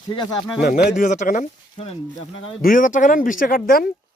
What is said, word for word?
ঠিক আছে আপনার না নাই দুই হাজার টাকা নেন শুনেন আপনার দুই হাজার টাকা নেন বিশ টাকা দেন